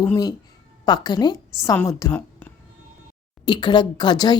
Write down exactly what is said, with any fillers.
భూమి పక్కనే సముద్రం. ఇక్కడ గజ